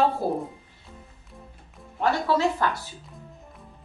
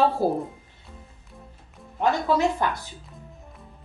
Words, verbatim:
ao rolo. Olha como é fácil.